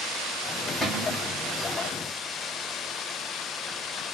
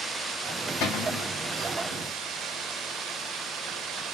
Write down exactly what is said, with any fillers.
(no speech)